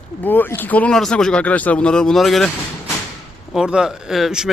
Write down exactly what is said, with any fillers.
Bu iki kolun arasına koyacak arkadaşlar bunları. Bunlara göre orada üç metre